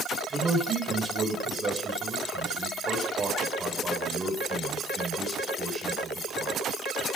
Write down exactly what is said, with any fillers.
The Mohicans were the possessors of the country first occupied by the Europeans in this portion of the continent.